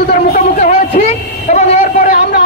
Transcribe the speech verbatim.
মুখোমুখি হয়েছি এবং এরপরে আমরা